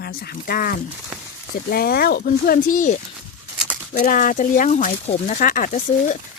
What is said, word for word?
ประมาณสามก้านเสร็จแล้วเพื่อนๆที่เวลาจะเลี้ยงหอยขมนะคะอาจจะซื้อ